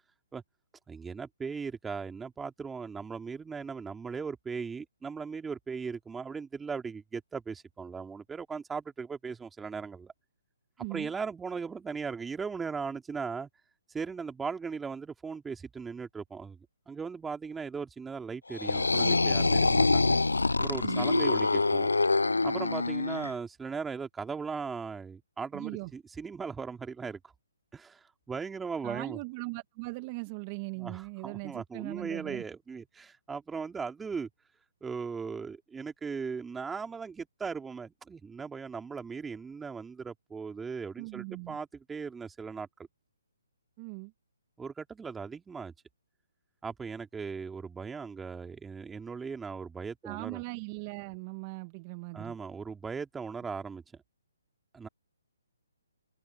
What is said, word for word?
இங்க என்ன பேய் இருக்கா? என்ன பார்த்துருவோம். நம்மள மீறினா என்ன நம்மளே ஒரு பேயி, நம்மள மீறி ஒரு பேய் இருக்குமா? அப்படின்னு தில்லா அப்படி கெத்தா பேசிப்போம்ல. மூணு பேர் உட்கார்ந்து சாப்பிட்டுட்டு இருக்கப்ப பேசுவோம் சில நேரங்கள்ல. அப்புறம் ம். எல்லாரும் போனதுக்கப்புறம் தனியா இருக்கும். இரவு நேரம் ஆனுச்சுன்னா, சரின்னு அந்த பால்கனியில வந்துட்டு ஃபோன் பேசிட்டு நின்னுட்டுருப்போம். அங்க வந்து பார்த்தீங்கன்னா, ஏதோ ஒரு சின்னதா லைட் எரியும். ஆனா வீட்ல யாருமே இருக்க மாட்டாங்க. அப்புறம் ஒரு சலங்கை ஒலி கேட்கும். அப்புறம் பார்த்தீங்கன்னா, சில நேரம் ஏதோ கதவுலாம் ஆடுற மாரி ஐயய்யோ! சி சினிமால வர மாரிலாம் இருக்கும். பயங்கரமா பயம். ஹாலிவுட் படம் பார்த்த மாதிரிலங்க சொல்றீங்க நீங்க. ஏதோ ஆமா நிஜத்துல நடந்தது. உண்மையிலேயே. உண்மையே. அப்புறம் வந்து அது ஓ எனக்கு நாம தான் கெத்தா இருப்போமே. என்ன பயம் நம்மள மீறி என்ன வந்துற போது அப்படின்னு சொல்லிட்டு ம். பார்த்துக்கிட்டே இருந்தேன் சில நாட்கள். ம். ஒரு கட்டத்தில அது அதிகமாச்சு. அப்ப எனக்கு ஒரு பயம் அங்க எ என்னுள்ளேயே நான் ஒரு பயத்த உணர நாமலாம் இல்ல நம்ம அப்படிங்கிற மாதிரி. ஆமா. ஒரு பயத்த உணர ஆரம்பிச்சேன்.